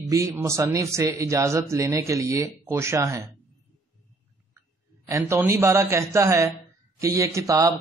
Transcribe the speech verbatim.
भी मुसन्निफ से इजाज़त लेने के लिए कोशा हैं। एंटोनी बारा कहता है कि ये किताब